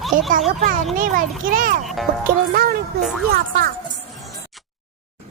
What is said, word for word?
தகப்பா என்னை வடிக்கிற உனக்கு பெரிய அப்பா